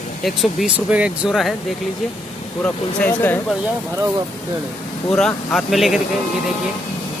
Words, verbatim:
एक सौ बीस रुपए का एक जोड़ा है, देख लीजिए पूरा फुल साइज का है, भरा हुआ पूरा हाथ में लेकर के। ये देखिए